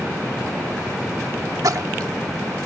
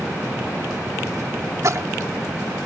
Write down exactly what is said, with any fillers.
(no speech)